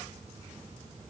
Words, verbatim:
(no speech)